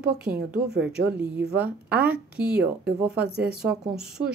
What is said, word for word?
um pouquinho do verde oliva. Aqui, ó, eu vou fazer só com sujeirinha.